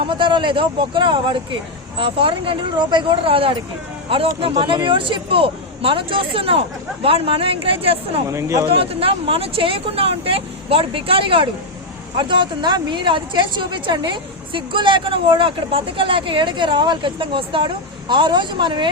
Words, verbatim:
అమ్ముతారో లేదో బొక్కరా వాడికి ఫారిన్ కంట్రీలో రూపాయి కూడా రాదు వాడికి. అర్థమవుతుందా? మన వ్యూవర్షిప్ మనం చూస్తున్నాం, వాడు మనం ఎంకరేజ్ చేస్తున్నాం. అర్థమవుతుందా? మనం చేయకుండా ఉంటే వాడు బికారిగాడు. అర్థమవుతుందా? మీరు అది చేసి చూపించండి. సిగ్గు లేకుండా వాడు అక్కడ బతకలేక ఏడికి రావాలి, ఖచ్చితంగా వస్తాడు. ఆ రోజు మనం